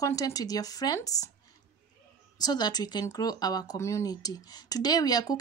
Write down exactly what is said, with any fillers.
content with your friends so that we can grow our community. Today we are cooking